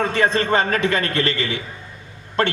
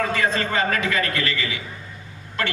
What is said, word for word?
असेल किंवा अन्य ठिकाणी केले गेले, पण